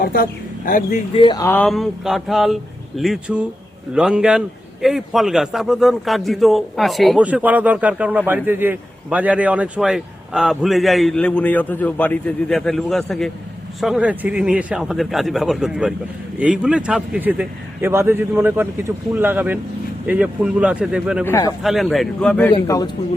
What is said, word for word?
অর্থাৎ একদিক দিয়ে আম, কাঁঠাল, লিচু, লঙ্ঘন এই ফল গাছ, তারপর ধরুন কাগজি তো অবশ্যই করা দরকার, কারণ বাড়িতে যে বাজারে অনেক সময় ভুলে যাই লেবু নেই, অথচ বাড়িতে যদি একটা লেবু গাছ থাকে সঙ্গে সঙ্গে ছিঁড়ে নিয়ে এসে আমাদের কাজে ব্যবহার করতে পারি। এইগুলো ছাদ কৃষিতে। এ বাদে যদি মনে করেন কিছু ফুল লাগাবেন, এই যে ফুলগুলো আছে দেখবেন এগুলো সব থাইল্যান্ড ভ্যারাইটি, ডুয়া ভ্যারাইটি কাগজ ফুল।